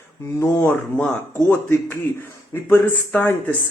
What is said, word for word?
норма, котики. І перестаньте